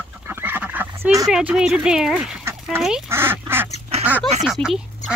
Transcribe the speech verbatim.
So we've graduated there, right? Bless you, sweetie.